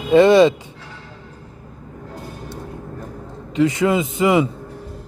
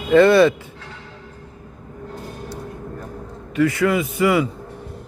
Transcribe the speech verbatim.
Evet. Düşünsün.